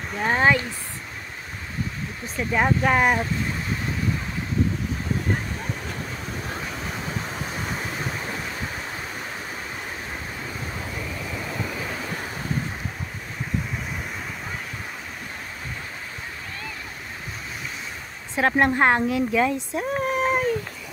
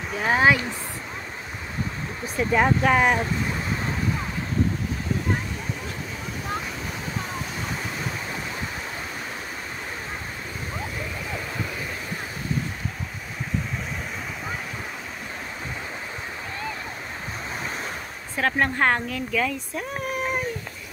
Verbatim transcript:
Guys, dito sa dagat. Sarap ng hangin, guys. Ay,